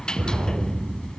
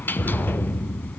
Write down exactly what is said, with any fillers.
(no speech)